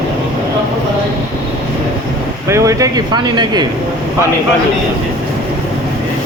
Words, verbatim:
ভাই ওইটা কি পানি নাকি? পানি পানি